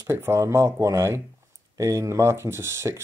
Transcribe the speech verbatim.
Spitfire Mark one A in the markings of six